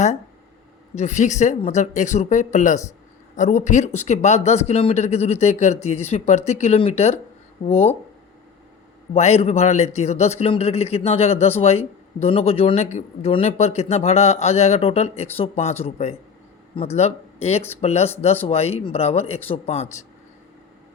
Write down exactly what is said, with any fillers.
है जो फिक्स है, मतलब एक सौ रुपये प्लस, और वो फिर उसके बाद दस किलोमीटर की दूरी तय करती है, जिसमें प्रति किलोमीटर वो वाई रुपये भाड़ा लेती है। तो दस किलोमीटर के लिए कितना हो जाएगा, दस वाई, दोनों को जोड़ने जोड़ने पर कितना भाड़ा आ जाएगा टोटल, एक सौ पाँच रुपये। मतलब एक्स प्लस दस वाई बराबर एक सौ पाँच।